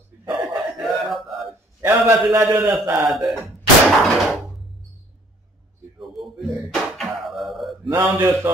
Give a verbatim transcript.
É uma vacilada ou dançada? Você jogou bem. Não deu só.